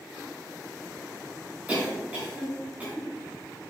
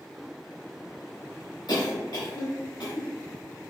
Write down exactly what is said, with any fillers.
(no speech)